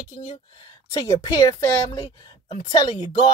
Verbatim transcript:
you to your peer family. I'm telling you, God